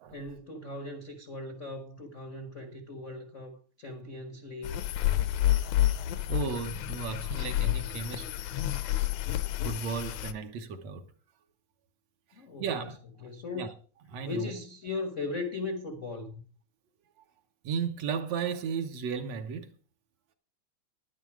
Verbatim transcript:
in two thousand six World Cup, two thousand twenty-two World Cup, Champions League. Oh, you asked me like any famous football penalty shootout. Yeah, Okay, okay. yeah, So, I which know. is your favorite team in football? In club wise is Real Madrid.